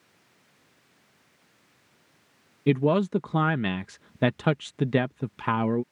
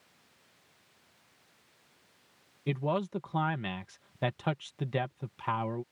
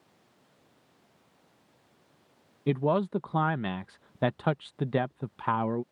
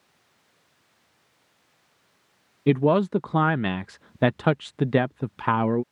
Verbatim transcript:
It was the climax that touched the depth of power